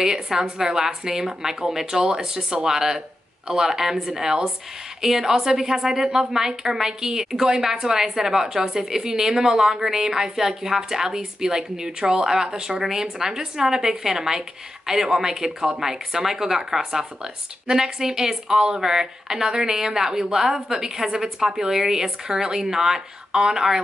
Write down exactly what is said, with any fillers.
It sounds their last name, Michael Mitchell. It's just a lot of a lot of M's and L's. And also because I didn't love Mike or Mikey. Going back to what I said about Joseph, if you name them a longer name, I feel like you have to at least be like neutral about the shorter names, and I'm just not a big fan of Mike. I didn't want my kid called Mike, so Michael got crossed off the list. The next name is Oliver, another name that we love, but because of its popularity is currently not on our